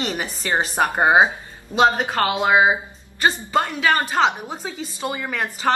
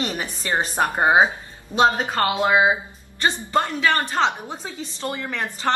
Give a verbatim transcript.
seersucker. Love the collar. Just button down top. It looks like you stole your man's top.